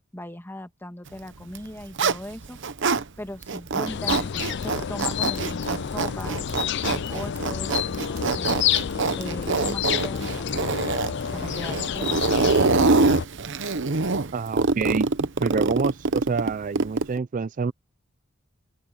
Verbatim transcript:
vayas adaptándote a la comida y todo eso, pero sí, literalmente se toma como que mucha sopa, alcohol, todo eso, entonces eh, eso más que todo para que vayas preparando. Ah, ok. Acá como, o sea, hay mucha influencia